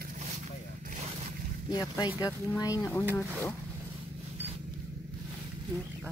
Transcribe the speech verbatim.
Yapay gagmay nga unod oh.